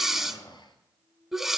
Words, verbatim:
(no speech)